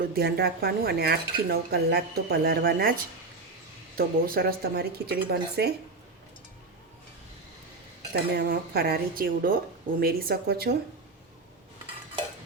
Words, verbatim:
ધ્યાન રાખવાનું અને આઠથી નવ કલાક તો પલાળવાના જ, તો બહુ સરસ તમારી ખીચડી બનશે. તમે આમાં ફરારી ચેવડો ઉમેરી શકો છો.